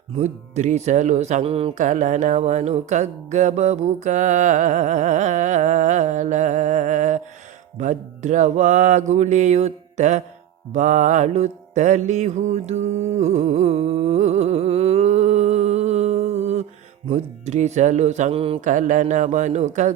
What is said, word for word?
ಮುದ್ರಿಸಲು ಸಂಕಲನವನು ಕಗ್ಗಬಬು ಕಾಲ ಭದ್ರವಾಗುಳಿಯುತ್ತ ಬಾಳುತ್ತಲಿಹುದು ಮುದ್ರಿಸಲು ಸಂಕಲನವನು ಕಗ್ಗ